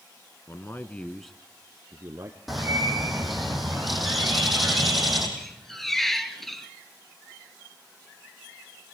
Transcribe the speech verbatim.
on my views, if you like.